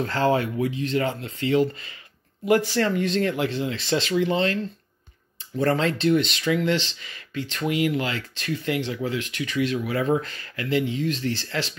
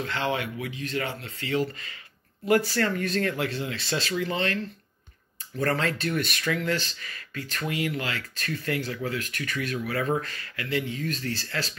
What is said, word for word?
of how I would use it out in the field. Let's say I'm using it like as an accessory line. What I might do is string this between like two things, like whether it's two trees or whatever, and then use these S